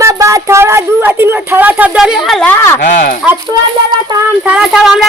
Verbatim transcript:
बात थोड़ा दू तीन थोड़ा थप दे हला आ तो लेला काम थोड़ा थप हमरा